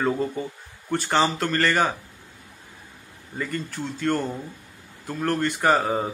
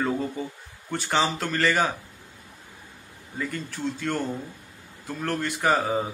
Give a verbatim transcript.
लोगों को कुछ काम तो मिलेगा। लेकिन चूतियों, तुम लोग इसका